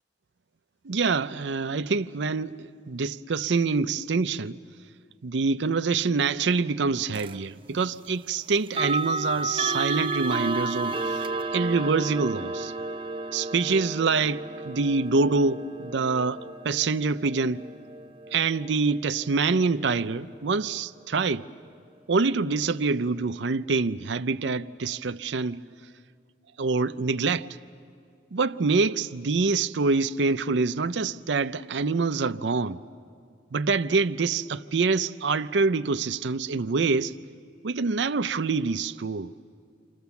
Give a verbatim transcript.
Yeah, uh, I think when discussing extinction, the conversation naturally becomes heavier because extinct animals are silent reminders of irreversible loss. Species like the dodo, the passenger pigeon, and the Tasmanian tiger once thrived, only to disappear due to hunting, habitat destruction, or neglect. What makes these stories painful is not just that the animals are gone, but that their disappearance altered ecosystems in ways we can never fully restore.